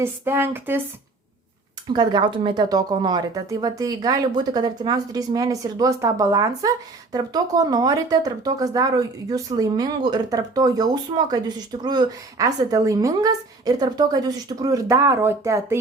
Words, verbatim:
stengtis, kad gautumėte to, ko norite. Tai, va, tai gali būti, kad artimiausi trys mėnesiai ir duos tą balansą tarp to, ko norite, tarp to, kas daro jūs laimingų ir tarp to jausmo, kad jūs iš tikrųjų esate laimingas ir tarp to, kad jūs iš tikrųjų ir darote tai,